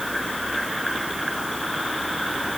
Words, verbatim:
(no speech)